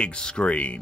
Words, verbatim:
big screen.